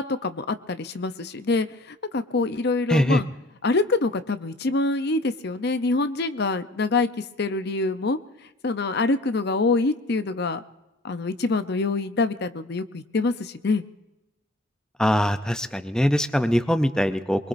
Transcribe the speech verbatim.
とかもあったりしますしね。なんかこういろいろ、ええええ。まあ、歩くのが多分一番いいですよね。日本人が長生きしてる理由も、その歩くのが多いっていうのが、あの一番の要因だみたいなのよく言ってますしね。ああ、確かにね。で、しかも日本みたいにこう